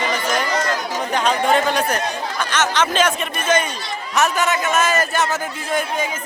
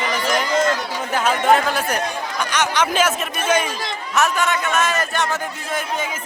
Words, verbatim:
হাল ধরে ফেলেছে। আপনি আজকের বিজয়ী, হাল ধরা খেলায় যে আমাদের বিজয়ী পেয়ে গেছে।